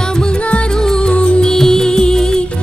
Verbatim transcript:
mengarungi